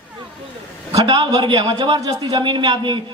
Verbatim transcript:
खटाल भर गया, वहां जबरदस्ती जमीन में आदमी